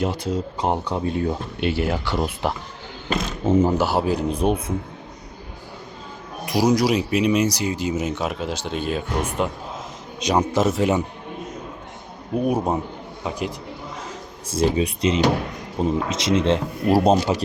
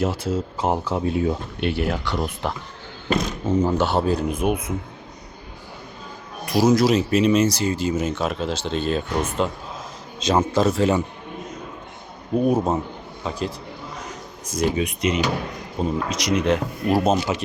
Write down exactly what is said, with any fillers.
yatıp kalkabiliyor Egea Cross'ta. Ondan da haberiniz olsun. Turuncu renk benim en sevdiğim renk arkadaşlar Egea Cross'ta. Jantları falan. Bu Urban paket. Size göstereyim. Bunun içini de Urban paket.